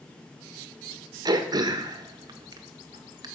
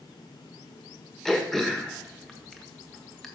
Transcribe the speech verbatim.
(no speech)